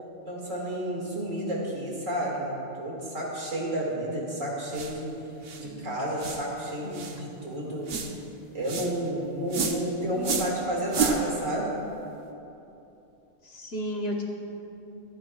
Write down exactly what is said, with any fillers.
pensando em sumir daqui, sabe? Tô de saco cheio da vida, de saco cheio de, de casa, de saco cheio de tudo. Eu não, não, não tenho vontade de fazer nada, sabe? Sim, eu